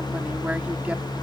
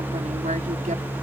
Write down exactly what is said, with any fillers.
When, where do you get